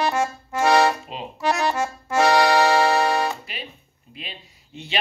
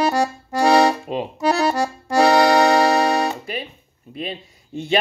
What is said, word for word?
O. ¿Ok? Bien. Y ya.